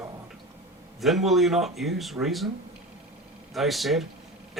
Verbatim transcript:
God. Then will you not use reason? They said,